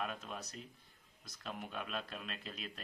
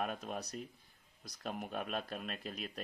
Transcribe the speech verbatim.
भारतवासी उसका मुकाबला करने के लिए